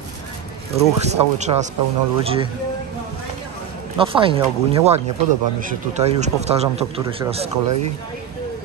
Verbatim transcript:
Ruch cały czas, pełno ludzi. No fajnie ogólnie, ładnie, podoba mi się tutaj. Już powtarzam to któryś raz z kolei.